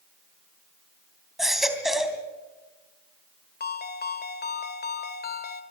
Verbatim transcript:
(no speech)